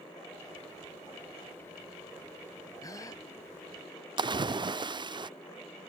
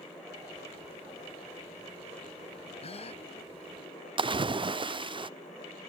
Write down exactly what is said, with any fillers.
(no speech)